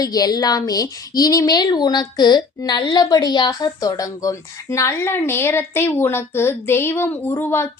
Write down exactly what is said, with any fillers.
எல்லாமே இனிமேல் உனக்கு நல்லபடியாக தொடங்கும். நல்ல நேரத்தை உனக்கு தெய்வம் உருவாக்கி